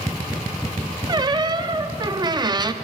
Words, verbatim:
(no speech)